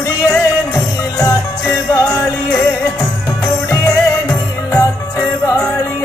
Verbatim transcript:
नी लच वालिए